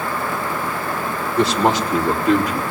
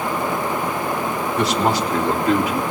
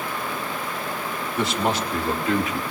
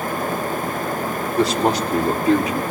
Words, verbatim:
This must be your duty.